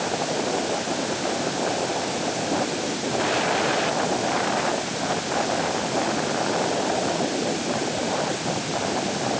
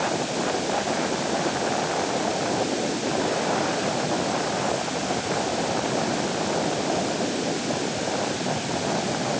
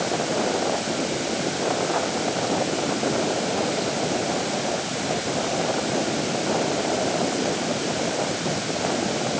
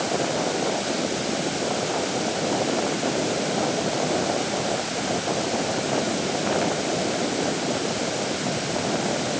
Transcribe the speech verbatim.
(no speech)